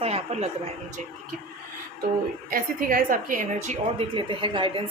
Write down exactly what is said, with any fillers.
रास्ता यहाँ पर लग रहा है मुझे, ठीक है। तो ऐसी थी गाइस आपकी एनर्जी। और देख लेते हैं गाइडेंस